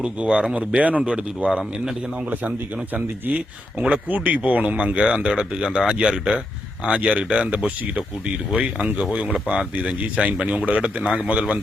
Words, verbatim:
கொடுக்க வாரம் ஒரு பேன் ஒன்று எடுத்துக்கிட்டு வாரம் என்னன்னு சொன்னா உங்களை சந்திக்கணும், சந்திச்சு உங்களை கூட்டிட்டு போகணும் அங்க அந்த இடத்துக்கு, அந்த ஆஜியார்கிட்ட ஆஜியார்கிட்ட அந்த பொஸ்ஸிக்கிட்ட கூட்டிகிட்டு போய் அங்கே போய் உங்களை பார்த்து இதஞ்சி சைன் பண்ணி உங்களோட இடத்த நாங்கள் முதல் வந்து